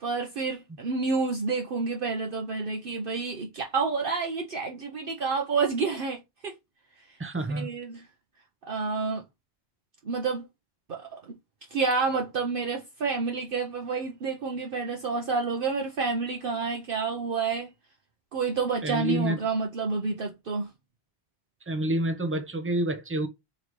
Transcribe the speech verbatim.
पर फिर न्यूज देखूंगी पहले तो पहले कि भाई क्या हो रहा है, ये चैट जीपीटी कहाँ पहुंच गया है। फिर आ, मतलब क्या मतलब मेरे फैमिली के वही देखूंगी पहले। सौ साल हो गए, मेरे फैमिली कहाँ है, क्या हुआ है, कोई तो बचा नहीं फैमिली में होगा मतलब अभी तक तो। फैमिली में तो बच्चों के भी बच्चे हो,